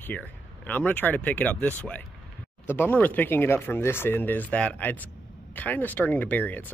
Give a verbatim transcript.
here. And I'm gonna try to pick it up this way. The bummer with picking it up from this end is that it's kind of starting to bury itself.